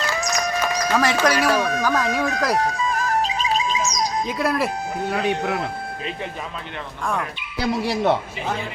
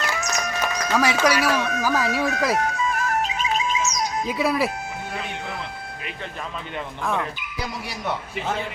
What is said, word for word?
ಮಾಮ ಹಿಡ್ಕೊಳ್ಳಿ ನೀವು, ಮಾಮ ನೀವು ಹಿಡ್ಕೊಳ್ಳಿ. ಈ ಕಡೆ ನೋಡಿ ನೋಡಿ ಇಬ್ಬರು. ವೆಹಿಕಲ್ ಜಾಮ್ ಆಗಿದೆ.